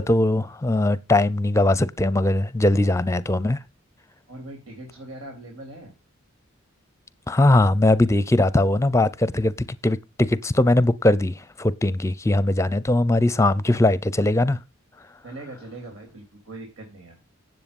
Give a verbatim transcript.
तो टाइम नहीं गवा सकते हम, अगर जल्दी जाना है तो हमें। और भाई टिकट्स वगैरह अवेलेबल है? हाँ हाँ, मैं अभी देख ही रहा था वो ना, बात करते करते कि टिकट टिकट्स तो मैंने बुक कर दी फोर्टीन की, कि हमें जाने, तो हमारी शाम की फ़्लाइट है, चलेगा ना? चलेगा चलेगा भाई, बिल्कुल कोई दिक्कत नहीं है।